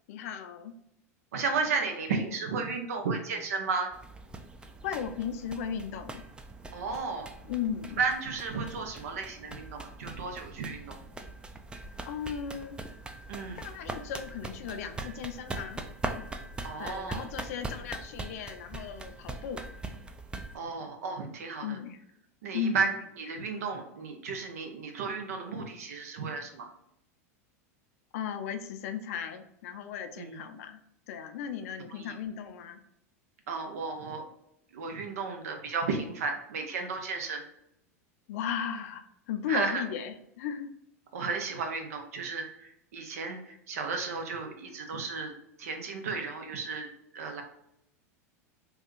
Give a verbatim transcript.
你好。我想问一下你，你平时会运动、会健身吗？会，我平时会运动。哦，嗯，一般就是会做什么类型的运动？就多久去运动？嗯嗯，大概一周可能去了两次健身房。哦，然后做些重量训练，然后跑步。哦哦，挺好的。嗯、那一般你的运动，你就是你你做运动的目的其实是为了什么？啊、呃，维持身材，然后为了健康吧。对啊，那你呢？你平常运动吗？呃，我我我运动的比较频繁，每天都健身。哇，很不容易耶。我很喜欢运动，就是以前小的时候就一直都是田径队，然后又是呃篮。